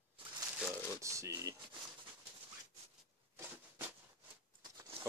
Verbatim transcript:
But let's see.